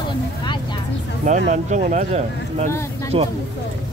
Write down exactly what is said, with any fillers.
拿南中的拿着，拿做。